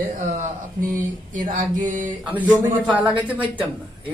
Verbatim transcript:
আপনি এর আগে আমি জমি পাওয়া লাগাইতে পারতাম না।